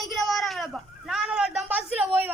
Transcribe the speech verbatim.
நானும் பஸ்ல போய்